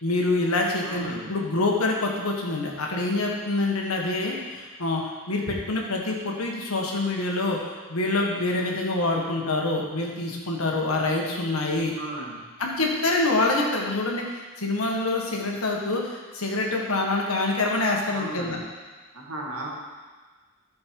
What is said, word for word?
మీరు ఇలా చేస్తే ఇప్పుడు గ్రోక్ అని కొత్తగొచ్చిందండి. అక్కడ ఏం జరుగుతుందంటేండి అది ఆహ్, మీరు పెట్టుకునే ప్రతి ఫోటో ఇది సోషల్ మీడియాలో వీళ్ళు వేరే విధంగా వాడుకుంటారు. వీళ్ళు తీసుకుంటారు. ఆ రైట్స్ ఉన్నాయి. అవునండి. అని చెప్తారండి. వాళ్ళే చెప్తారు. ఇప్పుడు చూడండి సినిమాల్లో సిగరెట్ తాగుతూ సిగరెట్ ప్రాణానికి హానికరమని ఏస్తాడు కింద. ఆహా!